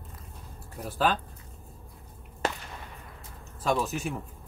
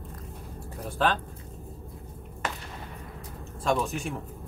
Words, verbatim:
Pero está sabrosísimo.